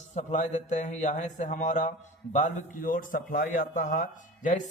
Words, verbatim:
Supply देते हैं, यहाँ से हमारा बल्ब की ओर सप्लाई आता है। जैसे